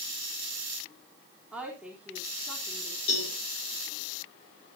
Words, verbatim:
I think he is shockingly sweet.